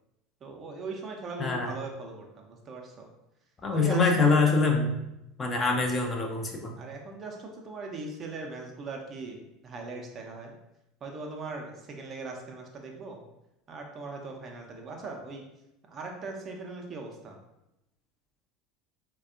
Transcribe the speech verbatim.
তো ও- ওই সময় খেলাগুলো খুব হ্যাঁ, ভালোভাবে ফলো করতাম, বুঝতে পারছো? ওই তবে সময় এখন খেলা আসলে মানে আমেজই অন্যরকম ছিল। আর এখন জাস্ট হচ্ছে তোমার এই ইউসিএল এর ম্যাচগুলো আর কি হাইলাইটস দেখা হয়। হয়তো বা তোমার সেকেন্ড লেগের আজকের ম্যাচটা দেখবো, আর তোমার হয়তো ফাইনালটা দেখবো। আচ্ছা, ওই আরেকটা সেমিফাইনালের কি অবস্থা?